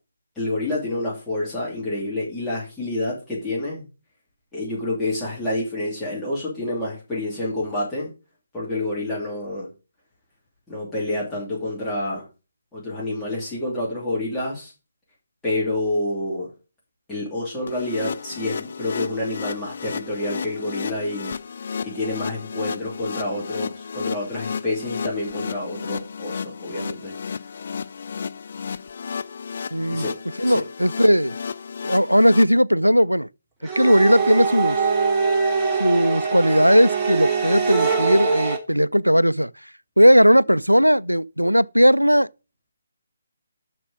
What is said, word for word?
El gorila tiene una fuerza increíble y la agilidad que tiene, eh, yo creo que esa es la diferencia. El oso tiene más experiencia en combate porque el gorila no, no pelea tanto contra otros animales, sí contra otros gorilas, pero el oso en realidad sí es, creo que es un animal más territorial que el gorila y, y tiene más encuentros contra otros, contra otras especies y también contra otros osos, obviamente. Y se- se- Este, ahora sí sigo pensando, bueno, pelear contra varios. O sea, voy a agarrar a una persona de, de una pierna